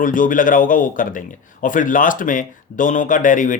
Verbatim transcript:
जो भी लग रहा होगा वो कर देंगे और फिर लास्ट में दोनों का डेरिवेटिव